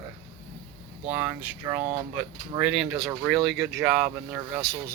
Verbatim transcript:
blinds drawn, but Meridian does a really good job in their vessels